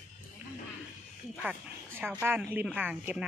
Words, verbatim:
ผักชาวบ้านริมอ่างเก็บน้ำ